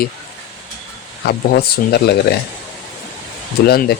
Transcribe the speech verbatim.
आप बहुत सुंदर लग रहे हैं। दुल्हन देख